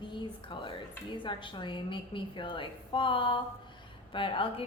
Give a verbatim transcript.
these colors. These actually make me feel like fall, but I'll give